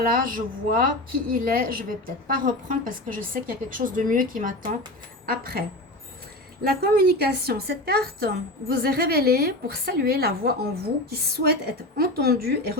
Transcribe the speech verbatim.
Là, je vois qui il est. Je vais peut-être pas reprendre parce que je sais qu'il y a quelque chose de mieux qui m'attend après. La communication. Cette carte vous est révélée pour saluer la voix en vous qui souhaite être entendue et